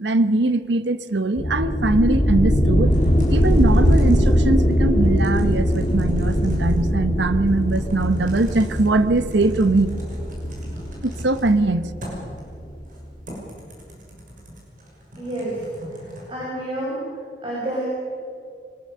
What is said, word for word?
When he repeated slowly, I finally understood. Even normal instructions become hilarious with minors sometimes, and family members now double check what they say to me. It's so funny, actually. Yes, and you know, uh, the